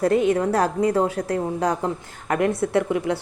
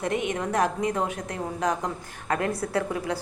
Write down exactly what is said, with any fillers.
சரி, இது வந்து அக்னி தோஷத்தை உண்டாக்கும் அப்படின்னு சித்தர் குறிப்பில்